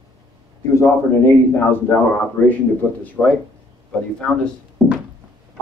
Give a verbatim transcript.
He was offered an eighty thousand dollar operation to put this right, but he found us